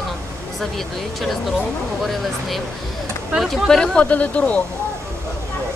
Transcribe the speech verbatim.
Завідує, через дорогу поговорили з ним. Потім переходили дорогу.